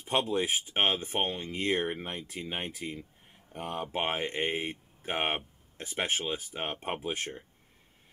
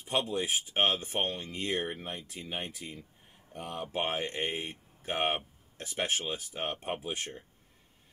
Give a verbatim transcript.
published uh, the following year in nineteen nineteen uh, by a, uh, a specialist uh, publisher.